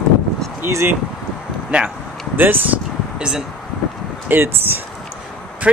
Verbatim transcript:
Easy. Now, this isn't, it's